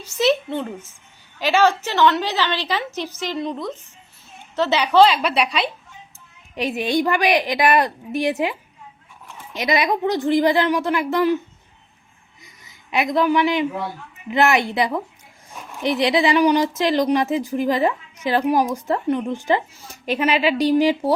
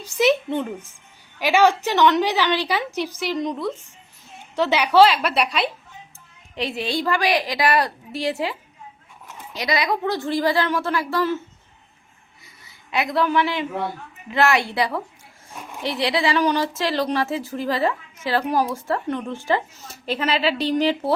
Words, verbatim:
চিপসি noodles, এটা হচ্ছে non veg American চিপসি noodles. তো দেখো একবার দেখাই, এই যে এইভাবে এটা দিয়েছে, এটা দেখো পুরো ঝুড়ি ভাজার মতন একদম একদম মানে ড্রাই। দেখো এই যে এটা যেন মনে হচ্ছে লোকনাথের ঝুড়ি ভাজা সেরকম অবস্থা নুডলসটার। এখানে একটা ডিমের